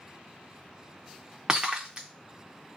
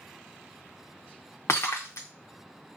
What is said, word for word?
(no speech)